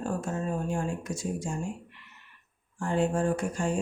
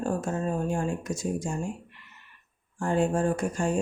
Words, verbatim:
ওই কারণে উনি অনেক কিছুই জানে। আর এবার ওকে খাইয়ে